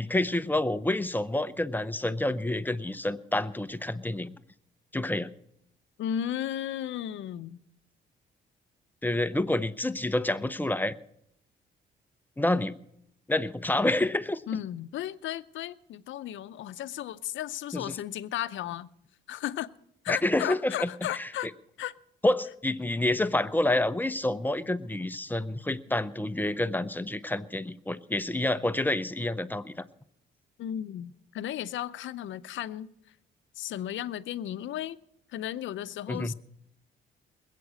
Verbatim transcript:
你可以说服到我为什么一个男生要约一个女生单独去看电影就可以了，嗯，对不对？如果你自己都讲不出来，那你那你不怕呗？嗯，对对对，有道理哦。哇，这样是我这样是不是我神经大条啊？对，或者你你你也是反过来啊？为什么一个女生会单独约一个男生去看电影？我也是一样，我觉得也是一样的道理的。嗯，可能也是要看他们看什么样的电影，因为可能有的时候是嗯哼，